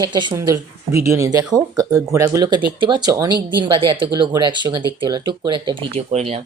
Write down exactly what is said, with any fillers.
একটা সুন্দর ভিডিও নিয়ে দেখো ঘোড়াগুলোকে দেখতে পাচ্ছ, অনেক দিন বাদে এতগুলো ঘোড়া একসঙ্গে দেখতে পেলাম, টুক করে একটা ভিডিও করে নিলাম।